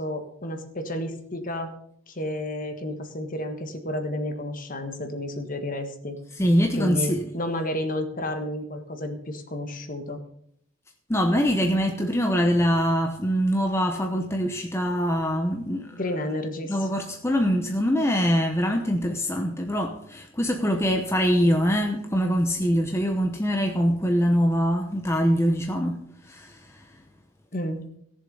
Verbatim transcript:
una specialistica che, che mi fa sentire anche sicura delle mie conoscenze, tu mi suggeriresti. Sì, io ti Quindi consiglio. non magari inoltrarmi in qualcosa di più sconosciuto. No, bella idea che mi hai detto prima, quella della mm, nuova facoltà che è uscita, mm, Green nuovo Energies. corso, quello mm, secondo me è veramente interessante, però questo è quello che farei io, eh, come consiglio, cioè io continuerei con quella nuova taglio, diciamo. Mm.